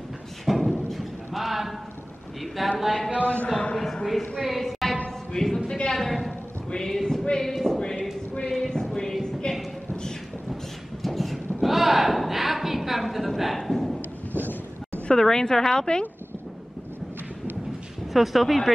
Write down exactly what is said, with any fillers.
Come on. Keep that leg going, Sophie. Squeeze, squeeze. Squeeze them together. Squeeze, squeeze, squeeze, squeeze, squeeze. Kick. Good. Now keep coming to the fence. So the reins are helping? So Sophie